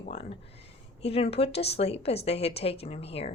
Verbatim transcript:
one. He'd been put to sleep as they had taken him here,